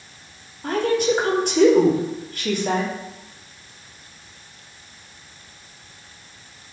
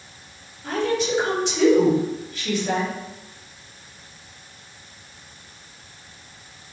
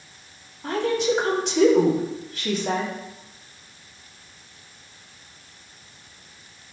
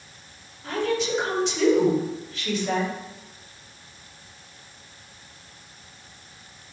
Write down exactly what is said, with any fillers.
"Why didn't you come too?" she said.